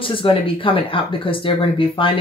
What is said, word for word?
is going to be coming out because they're going to be finding